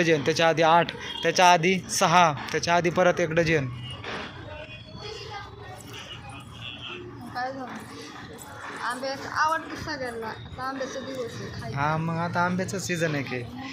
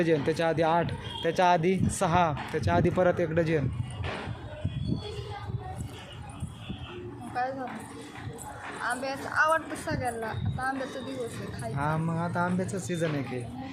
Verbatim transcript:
Dozen, त्याच्या आधी आठ, त्याच्या आधी सहा, त्याच्या आधी परत एक डझन. आंब्याचं आवडतं सगळ्यांना, आता आंब्याचा दिवस आहे. हा मग आता आंब्याचं सीझन आहे की